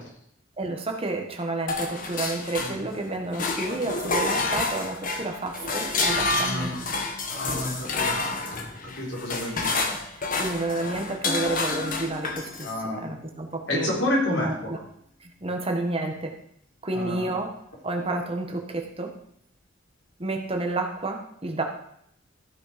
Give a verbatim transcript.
Eh, lo so che c'è una lenta cottura, mentre quello che vendono qui al supermercato è una cottura fatta adatta a me. Capito cosa vuoi dire? Quindi non ho niente a che vedere con l'originale cottura. Ah. Un po' e il sapore com'è? No, non sa di niente. Quindi ah. io ho imparato un trucchetto, metto nell'acqua il da.